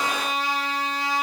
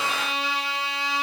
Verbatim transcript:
(no speech)